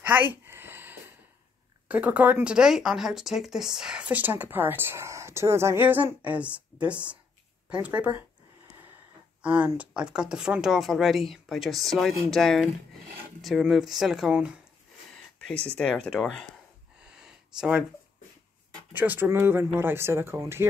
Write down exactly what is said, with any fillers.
Hi! Quick recording today on how to take this fish tank apart. Tools I'm using is this paint scraper, and I've got the front off already by just sliding down to remove the silicone pieces there at the door. So I'm just removing what I've siliconed here.